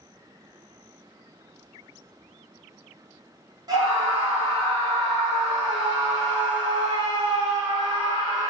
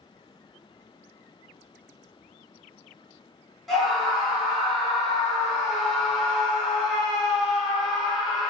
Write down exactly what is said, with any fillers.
(no speech)